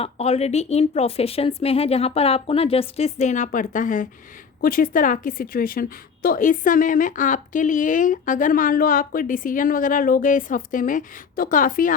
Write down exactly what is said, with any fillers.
Already in professions में है जहाँ पर आपको ना जस्टिस देना पड़ता है, कुछ इस तरह की सिचुएशन। तो इस समय में आपके लिए अगर मान लो आप कोई डिसीजन वगैरह लोगे इस हफ्ते में तो काफ़ी